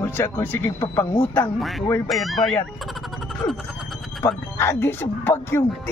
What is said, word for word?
Unsa ko sige papangutang, huwag bayad-bayad. Pag-agi sa bagyong